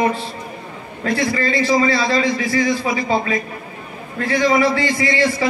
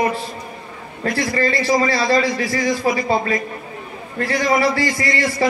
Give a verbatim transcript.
which is creating so many hazardous diseases for the public, which is one of the serious